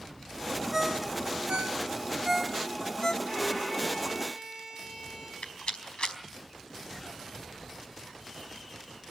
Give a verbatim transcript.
(no speech)